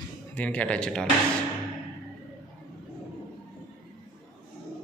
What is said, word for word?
దీనికి అటాచ్ టాలెస్.